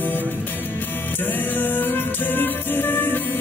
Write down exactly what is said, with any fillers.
Down, take, take.